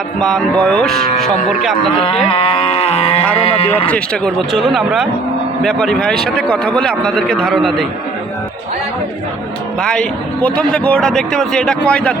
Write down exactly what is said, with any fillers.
মান বয়স সম্পর্কে আপনাদেরকে ধারণা দেওয়ার চেষ্টা করব। চলুন আমরা ব্যাপারী ভাইয়ের সাথে কথা বলে আপনাদেরকে ধারণা দেই। ভাই, প্রথম যে গরুটা দেখতে পাচ্ছি এটা কয় দাঁত?